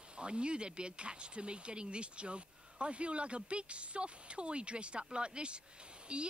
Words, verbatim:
I knew there'd be a catch to me getting this job. I feel like a big soft toy dressed up like this. Yeah.